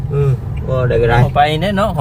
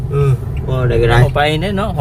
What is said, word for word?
อืมบ่ได้ก็ได้ไปเนาะ